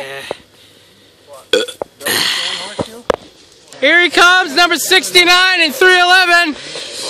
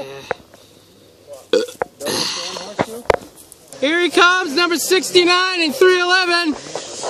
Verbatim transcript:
Here he comes, number sixty-nine and three eleven.